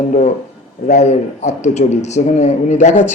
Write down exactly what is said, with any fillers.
রায়ের আত্মচরিত, সেখানে উনি দেখাচ্ছেন